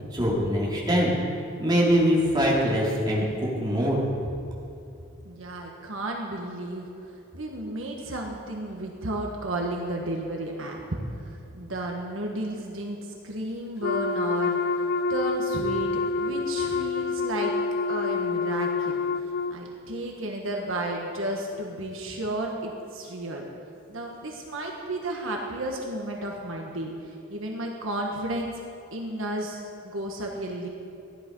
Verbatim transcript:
So next time, maybe we fight less and cook more. Yeah, I can't believe we made something without calling the delivery app. The noodles didn't scream burn or turn sweet, which feels like a miracle. I take another bite just to be sure it's real. The, this might be the happiest moment of my day. Even my confidence in us goes up a little.